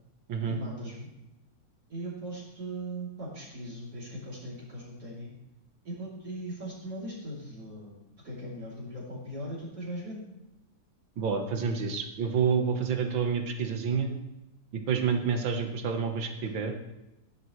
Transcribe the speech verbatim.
Uhum. mandas-me e eu posto, pá, pesquiso, vejo o que é que eles têm, o que é que eles não têm e, vou, e faço-te uma lista de, do que é que é melhor, do melhor para o pior e tu depois vais vendo. Boa, fazemos isso. Eu vou, vou fazer então a minha pesquisazinha e depois mando mensagem com os telemóveis que tiver